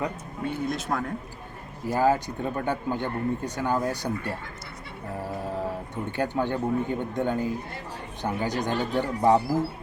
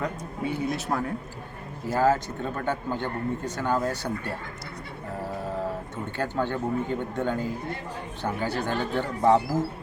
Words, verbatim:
मी निलेश माने. या चित्रपटात माझ्या भूमिकेचं नाव आहे संत्या. थोडक्यात माझ्या भूमिकेबद्दल आणि सांगायचं झालं तर बाबू